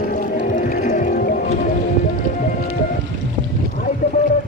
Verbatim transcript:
(no speech)